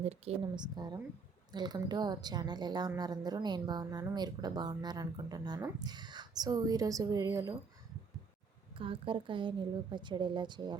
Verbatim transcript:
అందరికీ నమస్కారం. Welcome to our channel. ఎలా ఉన్నారు అందరూ? నేను బాగున్నాను, మీరు కూడా బాగున్నారు అనుకుంటున్నాను. సో ఈరోజు వీడియోలో కాకరకాయ నిల్వ పచ్చడి ఎలా చేయాలో